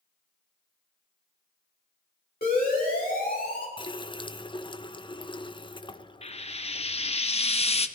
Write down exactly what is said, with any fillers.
(no speech)